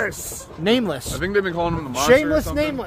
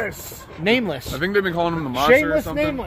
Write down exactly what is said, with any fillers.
Nameless. I think they've been calling him the monster. Shameless, nameless.